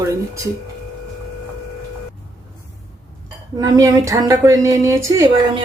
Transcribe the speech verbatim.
করে নিচ্ছি। নামিয়ে আমি ঠান্ডা করে নিয়ে নিয়েছি। এবার আমি